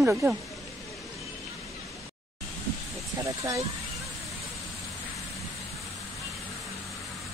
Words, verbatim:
Được chưa? Let's have a try.